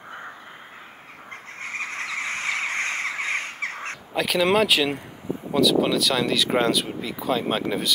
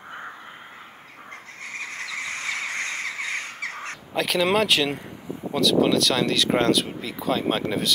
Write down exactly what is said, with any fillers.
I can imagine once upon a time these grounds would be quite magnificent.